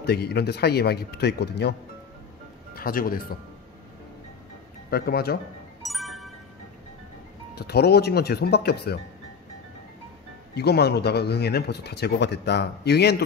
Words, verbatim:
되기 이런 데 사이에 막 이렇게 붙어 있거든요. 다 제거됐어. 깔끔하죠? 자, 더러워진 건 제 손밖에 없어요. 이것만으로다가 응애는 벌써 다 제거가 됐다. 이 응애는 또